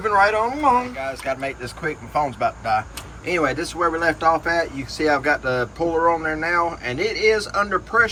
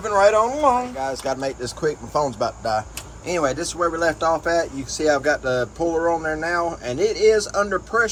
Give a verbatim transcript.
Moving right on along. Right, guys, got to make this quick. My phone's about to die. Anyway, this is where we left off at. You can see I've got the puller on there now, and it is under pressure.